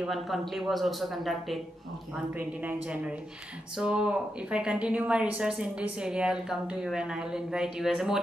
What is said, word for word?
One conclave was also conducted okay. on twenty-ninth January. So if I continue my research in this area, I'll come to you and I'll invite you as a